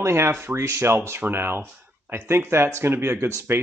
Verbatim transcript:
only have three shelves for now. I think that's going to be a good space